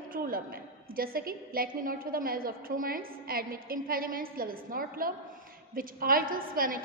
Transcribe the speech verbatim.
true love में, जैसे कि let me note you the marriage of true minds, admit impediments, love is not love, which argues when it